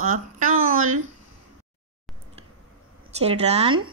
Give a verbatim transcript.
up tall. Children,